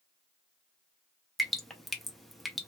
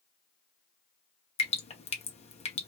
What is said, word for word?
(no speech)